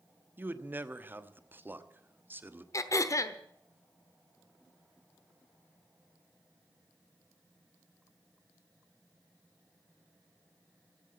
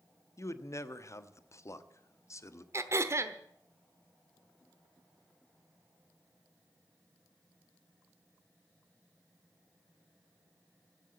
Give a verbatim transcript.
You would never have the pluck, said Lu-